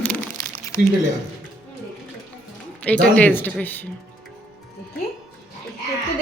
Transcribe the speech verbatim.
তিনটে লেয়ার, এটা টেস্ট বেশি।